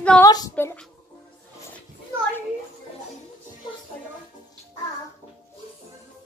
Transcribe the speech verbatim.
No, espera.